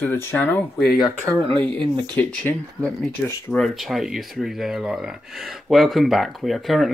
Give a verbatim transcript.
to the channel. We are currently in the kitchen. Let me just rotate you through there like that. Welcome back. We are currently